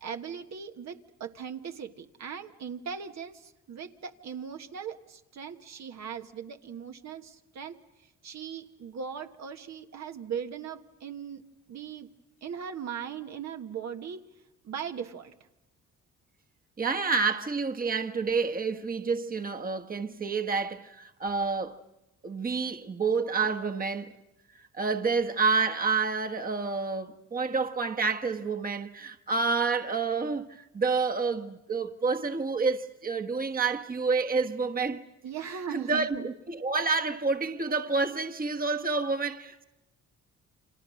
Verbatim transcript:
ability with authenticity, and intelligence with the emotional strength she has, with the emotional strength she got or she has built up in the in her mind, in her body by default. Yeah, yeah, absolutely. And today, if we just, you know, uh, can say that uh, we both are women, uh, there's our our uh, point of contact is women, our uh, the uh, uh, person who is uh, doing our Q A is woman. The Yeah. we all are reporting to the person. She is also a woman.